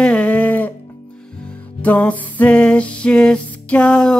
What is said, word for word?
danser jusqu'à